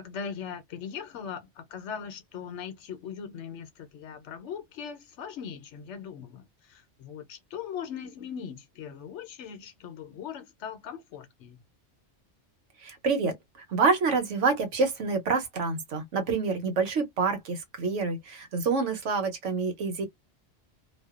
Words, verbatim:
Когда я переехала, оказалось, что найти уютное место для прогулки сложнее, чем я думала. Вот что можно изменить в первую очередь, чтобы город стал комфортнее? Привет! Важно развивать общественные пространства, например, небольшие парки, скверы, зоны с лавочками и